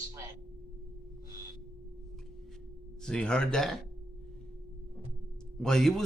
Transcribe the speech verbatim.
spread. So you heard that? Well, he was